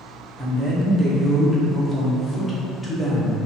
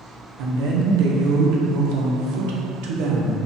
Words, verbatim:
And then they rode, moved on foot to them.